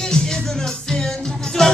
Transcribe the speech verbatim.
It isn't a sin.